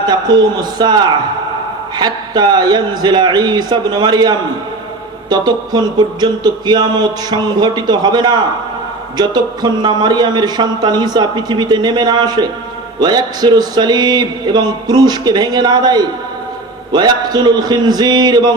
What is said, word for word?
তাকুমুস সাআহ হাত্তা ইয়ানজিলা ঈসা ইবনে মারইয়াম, ততক্ষণ পর্যন্ত কিয়ামত সংঘটিত হবে না যতক্ষণ না মারিয়ামের সন্তান ঈসা পৃথিবীতে নেমে না আসে। ওয়া ইয়াকসিরুস সালিব, এবং ক্রুশকে ভেঙে না দেয়। ওয়া ইয়াকতুলুল খিনজির, এবং